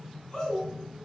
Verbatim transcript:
(no speech)